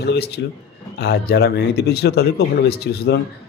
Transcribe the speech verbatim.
ভালোবেসেছিল, আর যারা মেনে নিতে পেরেছিল তাদেরকেও ভালোবেসেছিল। সুতরাং